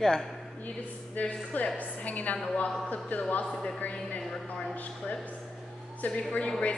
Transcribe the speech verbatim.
Yeah. You just, there's clips hanging on the wall, clipped to the wall, so the green and orange clips. So before you raise